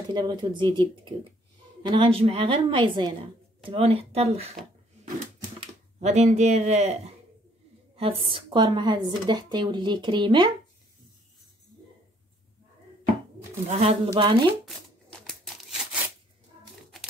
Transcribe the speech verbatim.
الا بغيتو تزيدي الدقوق. انا غنجمعها غير مايزينا، تبعوني حتى الاخر. غادي ندير هاد السكر مع هاد الزبده حتى يولي كريمي مع هاد الباني.